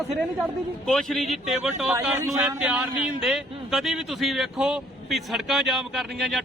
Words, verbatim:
ਸਿਰੇ ਨਹੀਂ ਚੜਦੀ ਜੀ ਕੁਛ ਨਹੀਂ ਜੀ ਟੇਬਲ ਟਾਕ ਕਰਨ ਨੂੰ ਇਹ ਤਿਆਰ ਨਹੀਂ ਹੁੰਦੇ। ਕਦੀ ਵੀ ਤੁਸੀਂ ਵੇਖੋ ਵੀ ਸੜਕਾਂ ਜਾਮ ਕਰਨੀਆਂ ਜਾਂ